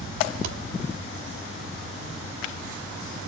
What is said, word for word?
(no speech)